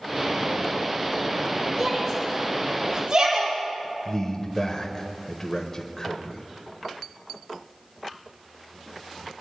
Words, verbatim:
Lead back, I directed curtly.